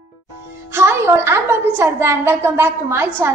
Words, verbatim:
Hi all, I'm Doctor Charda and welcome back to my channel.